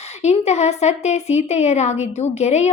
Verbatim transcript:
ಇಂತಹ ಸತ್ಯ ಸೀತೆಯರಾಗಿದ್ದು ಗೆರೆಯ